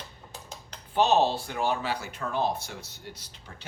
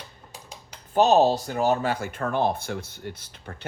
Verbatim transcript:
falls, it'll automatically turn off. So it's it's to protect